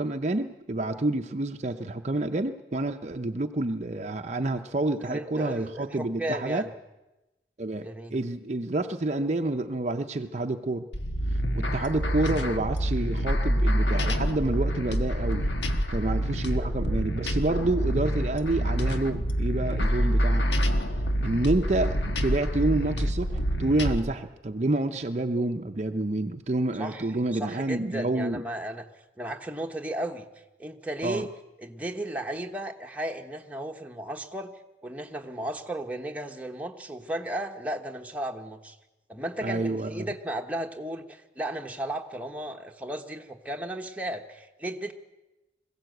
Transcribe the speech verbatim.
اجانب ابعتوا لي فلوس بتاعت الحكام الاجانب وانا اجيب لكم ال- انا هتفاوض اتحاد يعني انت الكوره هيخاطب الحكام الاتحادات. يعني. تمام. جميل. ال- رابطه الانديه ما ما بعتتش لاتحاد الكوره، واتحاد الكوره ما بعتش يخاطب البتاع لحد ما الوقت بقى ضيق قوي، فما عرفوش يجيبوا حكم اجانب. بس برضو اداره الاهلي عليها لوم. ايه بقى اللوم بتاعها؟ ان انت طلعت يوم الماتش الصبح تقول انا هنسحب. طب ليه ما قلتش قبلها بيوم، قبلها بيومين؟ قلت لهم تقول لهم يا صح صح جدعان جدا، يعني انا لو ما انا انا معاك في النقطه دي قوي. انت ليه اه اديتي اللعيبه حق ان احنا هو في المعسكر، وان احنا في المعسكر وبنجهز للماتش، وفجاه لا ده انا مش هلعب الماتش؟ طب ما انت كان من في ايوه ايدك ما قبلها تقول لا انا مش هلعب طالما خلاص دي الحكام انا مش لاعب. ليه اديت